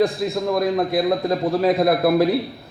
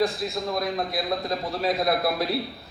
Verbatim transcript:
industries എന്ന് പറയുന്ന കേരളത്തിലെ പൊതുമേഖലാ കമ്പനി